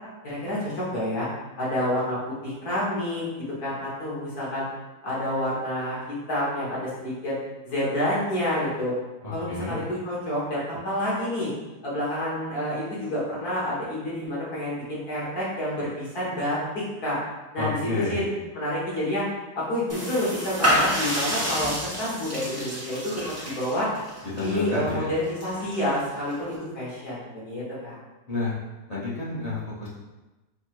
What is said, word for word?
kira-kira cocok nggak ya? Ada warna putih keramik gitu kan, atau misalkan ada warna hitam yang ada sedikit zebranya gitu. Kalau misalkan Oke. itu cocok dan tambah lagi nih, eee, belakangan, eee, itu juga pernah ada ide di mana pengen bikin caretack yang berdesain batik, Kak. Nah, di situ sih Oke. menariknya jadinya aku justru lebih suka banget di mana kalau kesan budaya Indonesia itu tetap dibawa di, Ditampilkan eee, ya? modernisasi ya, sekalipun itu fashion, begitu, Kak. Nah, tadi kan, eee, fokus